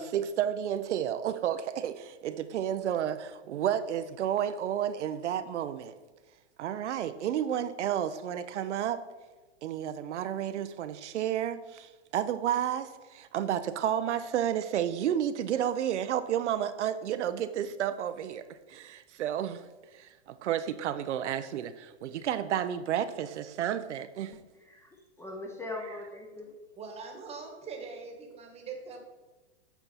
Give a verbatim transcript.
six thirty until, okay? It depends on what is going on in that moment. All right, anyone else want to come up? Any other moderators want to share? Otherwise, I'm about to call my son and say, you need to get over here and help your mama, uh, you know, get this stuff over here. So, of course, he probably going to ask me to, well, you got to buy me breakfast or something. Well, Michelle, what I'm home today, if you want me to come